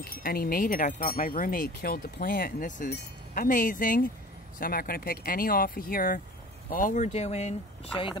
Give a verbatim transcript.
And he made it. I thought my roommate killed the plant, and this is amazing. So I'm not going to pick any off of here. All we're doing, show you the